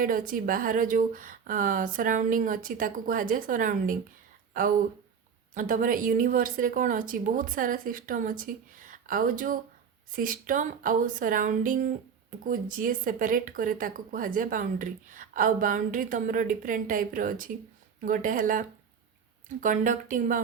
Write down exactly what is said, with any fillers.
अच्छी बाहर जो सराउंडिंग अच्छी ताकू कहा जाए सराउंडिंग आउ तुम यूनिवर्स रे कौन अच्छी बहुत सारा सिस्टम अच्छी आउ जो सिस्टम आउ सराउंडिंग को जी सेपरेट करे ताकू कहा जाए बाउंड्री आउ बाउंड्री तुम डिफरेंट टाइप रो अच्छी गोटे है कंडक्टिंग